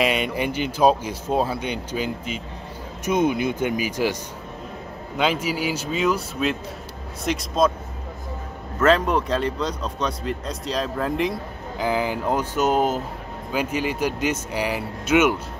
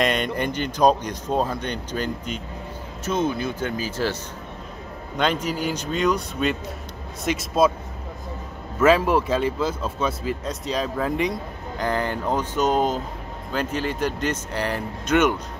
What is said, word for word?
and engine torque is four hundred twenty-two newton meters. nineteen inch wheels with six spot Brembo calipers, of course with S T I branding, and also ventilated disc and drilled.